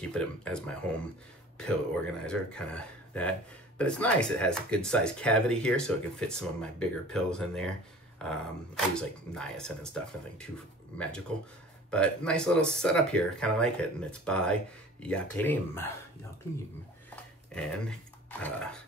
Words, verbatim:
keep it as my home pill organizer, kind of that. But it's nice. It has a good sized cavity here, so it can fit some of my bigger pills in there. Um, I use like niacin and stuff, nothing too magical. But nice little setup here, kind of like it. And it's by Yakim. Yakim. And uh,